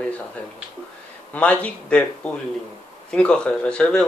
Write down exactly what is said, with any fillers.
Deshacerlo. Magic the Puzzling cinco G reserve